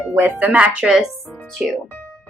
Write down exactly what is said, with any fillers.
with the mattress too.